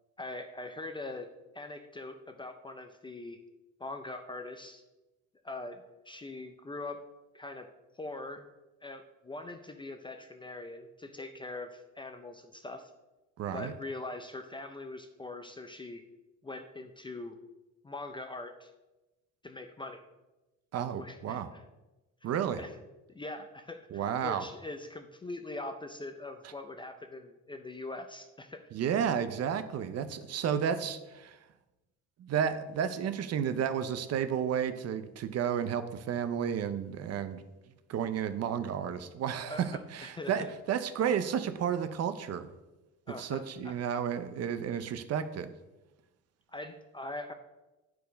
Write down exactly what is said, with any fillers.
I I heard a anecdote about one of the manga artists. Uh, she grew up kind of poor, uh, wanted to be a veterinarian to take care of animals and stuff, but Right. realized her family was poor, so she went into manga art to make money. Oh, wow. Really? Yeah, which Wow. is completely opposite of what would happen in in the U S. Yeah, exactly. That's so that's that that's interesting that that was a stable way to to go and help the family and and going in as manga artist. Wow. That that's great. It's such a part of the culture. It's Uh-huh. such, you know, it, it, and it's respected. I I